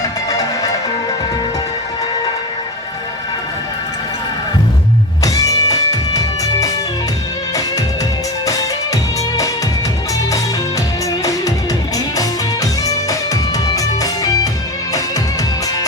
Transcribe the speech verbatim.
(no speech)